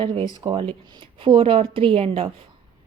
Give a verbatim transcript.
వేసుకోవాలి. Four are three and half